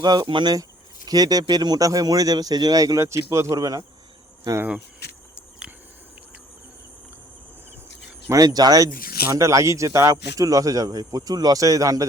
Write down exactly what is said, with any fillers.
মানে খেটে পেট মোটা হয়ে মরে যাবে, সেই জন্য এগুলো চিট পোকা ধরবে না। হ্যাঁ, মানে যারাই ধানটা লাগিয়েছে তারা প্রচুর লসে যাবে ভাই, প্রচুর লসে ধানটা